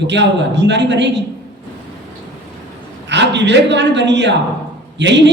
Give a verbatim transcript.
तो क्या होगा, बीमारी बढ़ेगी। आप विवेकवान बनिए, आप यही नहीं